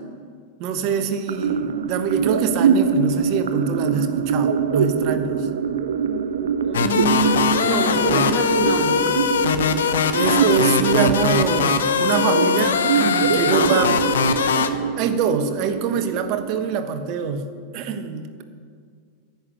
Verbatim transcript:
No sé si, creo que está en Netflix, no sé si de pronto la has escuchado, Los Extraños. Es, digamos, una familia que ellos van, hay dos, hay como decir la parte uno y la parte dos.